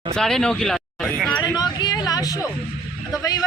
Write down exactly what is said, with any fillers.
साढ़े नौ की लास्ट साढ़े नौ की है लास्ट शो, तो भाई